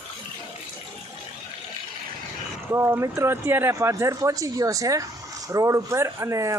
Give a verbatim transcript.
તો મિત્રો અત્યારે પાધર પહોંચી ગયો છે રોડ ઉપર અને